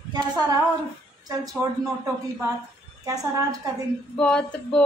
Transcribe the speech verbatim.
कैसा रहा? और चल छोड़ नोटों की बात, कैसा रहा आज का दिन? बहुत